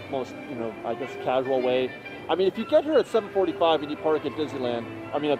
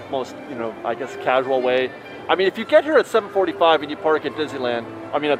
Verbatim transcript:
most, you know, I guess casual way. I mean, if you get here at seven forty-five and you park at Disneyland, I mean, at